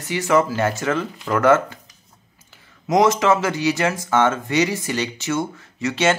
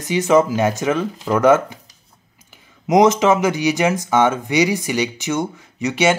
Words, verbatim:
of natural product. Most of the reagents are very selective. You can